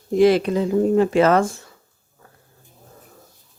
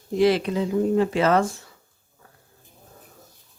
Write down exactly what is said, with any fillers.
ये एक ले लूँगी मैं प्याज।